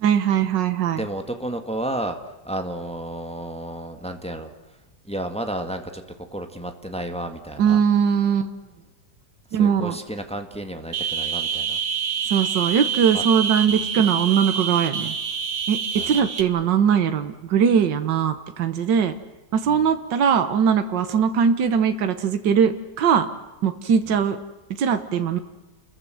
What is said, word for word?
はいはいはいはい。でも男の子は、あのーなんてやろう。いや、まだなんかちょっと心決まってないわ、みたいうな。ーん。でそういう公も、式な関係にはなりたくないわ、みたいな。そうそう、よくま相談で聞くのは女の子側やね。え、うちらって今なんなんやろグレーやなって感じで、まあ、そうなったら女の子はその関係でもいいから続けるか、もう聞いちゃう。うちらって今